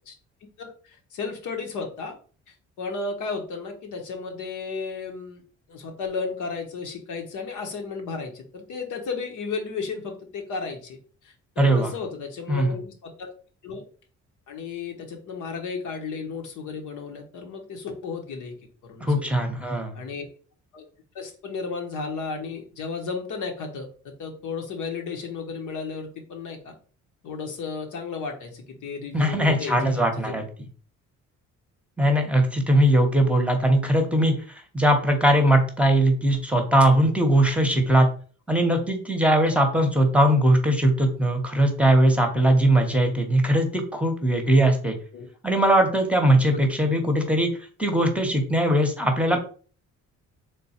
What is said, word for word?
तिथं सेल्फ स्टडीच होता. पण अ, काय होतं ना, की त्याच्यामध्ये अं, स्वतः लर्न करायचं, शिकायचं आणि असाइनमेंट भरायचे. तर ते त्याचं रि इव्हॅल्युएशन फक्त ते करायचे. तर अरे वाह! तसं होतं. त्याच्यामुळं मग हं. मी स्वतः शिकलो आणि त्याच्यातनं मार्गही काढले, नोट्स वगैरे बनवल्या. तर मग ते सोपं होत गेलं एक-एक करून खूप असं होतं. छान. हां. आणि इंटरेस्ट पण निर्माण झाला आणि जेव्हा जमतं ना एखादं, तर तर थोडंसं व्हॅलिडेशन वगैरे मिळाल्यावरती पण नाही का, थोडंसं चांगलं वाटायचं, की ते रिव्ह्यू नाही, वगैरे नाही. द्यायचे छानच बाकीचे वाटणार जे अगदी. नाही, नाही. अगदी तुम्ही योग्य बोललात आणि खरंच तुम्ही ज्या प्रकारे म्हणता येईल, की स्वतःहून ती गोष्ट शिकलात आणि नक्कीच ती ज्यावेळेस आपण स्वतःहून गोष्ट शिकतो ना, खरंच त्यावेळेस आपल्याला जी मजा येते, ती खरंच ती खूप वेगळी असते. हं, आणि मला वाटतं त्या बरोबर. मजेपेक्षा बी कुठेतरी ती गोष्ट शिकण्यावेळेस आपल्याला